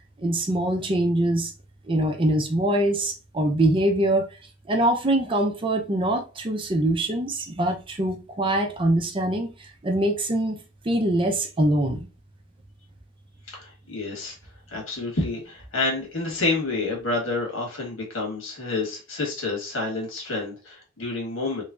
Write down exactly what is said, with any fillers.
in small changes, you know, in his voice or behavior, and offering comfort not through solutions but through quiet understanding that makes him feel less alone. Yes, absolutely. And in the same way, a brother often becomes his sister's silent strength during moments